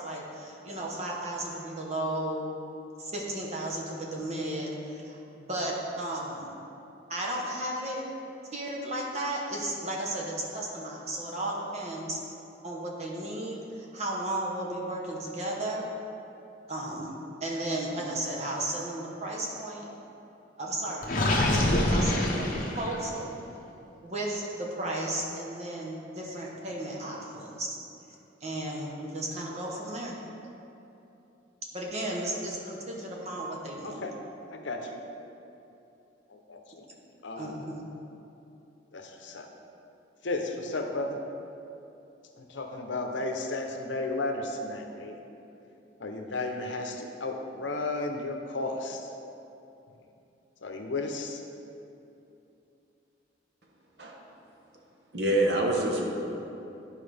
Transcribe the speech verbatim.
like, you know, five thousand could be the low, fifteen thousand could be the mid, but um, I don't have it tiered like that. It's like I said, it's customized, so it all depends on what they need, how long we'll be working together, um, and then, like I said, I'll send them the price point. I'm sorry, I'll send them the proposal with the price and then different payment options, and we just kind of go from there. But again, it's, it's contingent upon what they need. Okay, I got you. I got you. Um, mm-hmm. That's what's up. Fitz, what's up, brother? I'm talking about value stacks and value ladders tonight, man. How your value has to outrun your cost. So are you with us? Yeah, I was just